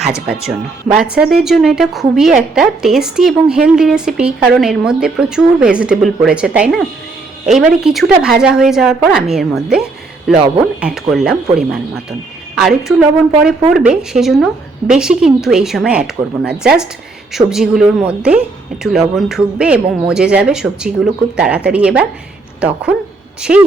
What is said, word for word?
ভাজবার জন্য। বাচ্চাদের জন্য এটা খুবই একটা টেস্টি এবং হেলদি রেসিপি, কারণ এর মধ্যে প্রচুর ভেজিটেবল পড়েছে, তাই না? এইবারে কিছুটা ভাজা হয়ে যাওয়ার পর আমি এর মধ্যে লবণ অ্যাড করলাম পরিমাণ মতন। আর একটু লবণ পরে পড়বে, সেই জন্য বেশি কিন্তু এই সময় অ্যাড করব না। জাস্ট সবজিগুলোর মধ্যে একটু লবণ ঢুকবে এবং মজে যাবে সবজিগুলো খুব তাড়াতাড়ি এবার, তখন সেই